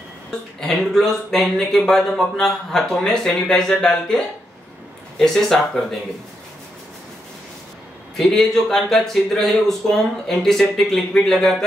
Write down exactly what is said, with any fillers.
Hand gloves पहनने के बाद हम अपना हाथों में सैनिटाइजर डाल के ऐसे साफ कर देंगे। फिर ये जो कान का छिद्र है उसको हम एंटीसेप्टिक लिक्विड लगाकर